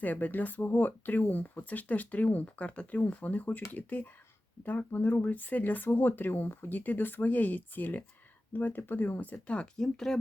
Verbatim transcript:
себе, для свого тріумфу. Це ж теж тріумф, карта тріумфу. Вони хочуть іти, так, вони роблять все для свого тріумфу, дійти до своєї цілі. Давайте подивимося. Так, їм треба